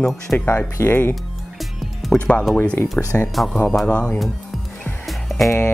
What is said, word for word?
Milkshake I P A, which by the way is eight percent alcohol by volume. And